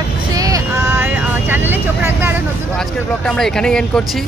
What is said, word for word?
আর চ্যানেলে চোখ রাখবে আরো নতুন। আজকের ব্লগটা আমরা এখানেই এন্ড করছি।